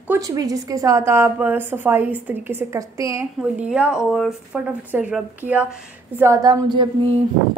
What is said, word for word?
कुछ भी जिसके साथ आप सफाई इस तरीके से करते हैं वो लिया और फटाफट से रब किया। ज़्यादा मुझे अपनी